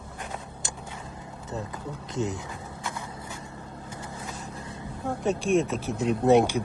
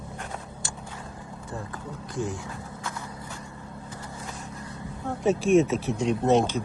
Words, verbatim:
Так, окей. Ось такі такі дрібненькі